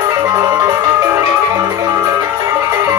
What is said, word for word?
(no speech)